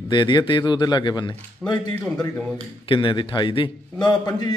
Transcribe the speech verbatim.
ਦੇ ਦਈਏ तीस ਉਹਦੇ ਲਾਗੇ ਬੰਨੇ नहीं तीस ਤੋਂ ਅੰਦਰ ਹੀ ਦਵਾਂਗੇ। ਕਿੰਨੇ ਦੀ? अट्ठाईस ਦੀ? ਨਾ पच्चीस